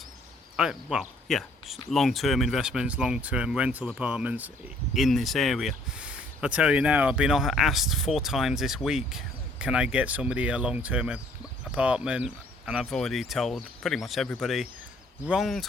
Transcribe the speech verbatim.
I, well, yeah, long-term investments, long-term rental apartments in this area. I'll tell you now, I've been asked four times this week, can I get somebody a long-term apartment? And I've already told pretty much everybody, wrong